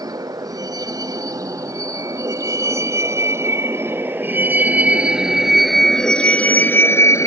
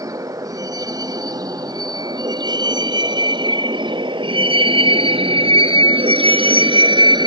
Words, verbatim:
(no speech)